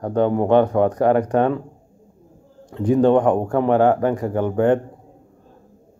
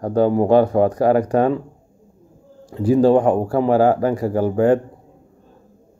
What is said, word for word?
هذا مقالك واد كأركتان جندا waxa uu ka maraa dhanka galbeed